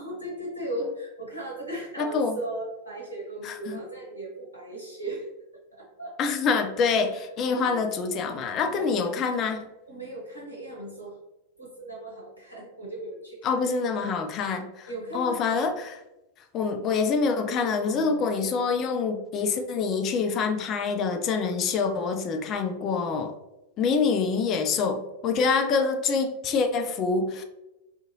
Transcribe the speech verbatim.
哦，对对对，我我看到这个，他们那个说白雪公主好像也不白雪。对，因为换了主角嘛。那个你有看吗？我没有看那，因为他们说不是那么好看，我就没有去哦，不看。是那么好看哦，你有看吗？反而我我也是没有看的。可是如果你说用迪士尼去翻拍的真人秀，我只看过《美女与野兽》，我觉得那个最贴服